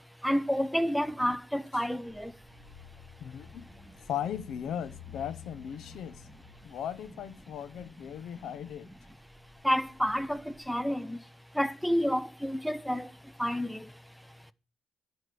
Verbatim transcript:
and open them after five years. Five years? That's ambitious. What if I forget where we hide it? That's part of the challenge, trusting your future self to find it.